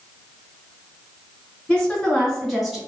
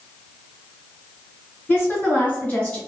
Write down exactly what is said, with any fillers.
This was the last suggestion.